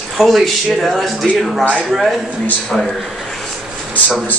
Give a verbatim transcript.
Holy shit, L S D and rye bread? Fire. Some